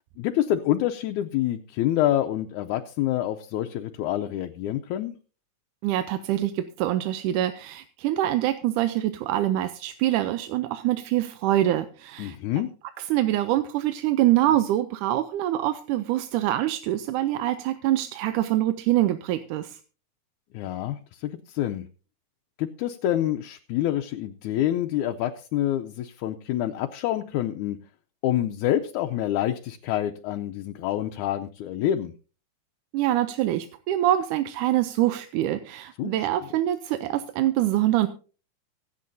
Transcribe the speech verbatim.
Gibt es denn Unterschiede, wie Kinder und Erwachsene auf solche Rituale reagieren können? Ja, tatsächlich gibt es da Unterschiede. Kinder entdecken solche Rituale meist spielerisch und auch mit viel Freude. Mhm. Erwachsene wiederum profitieren genauso, brauchen aber oft bewusstere Anstöße, weil ihr Alltag dann stärker von Routinen geprägt ist. Ja, das ergibt Sinn. Gibt es denn spielerische Ideen, die Erwachsene sich von Kindern abschauen könnten, um selbst auch mehr Leichtigkeit an diesen grauen Tagen zu erleben? Ja, natürlich. Probier morgens ein kleines Suchspiel. Wer Suchspiel. findet zuerst einen besonderen